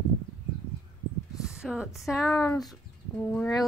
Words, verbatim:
So it sounds really